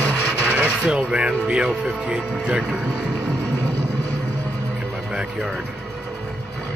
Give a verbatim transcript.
X L van B L fifty-eight projector in my backyard.